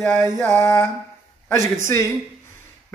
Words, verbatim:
Yeah, yeah. As you can see,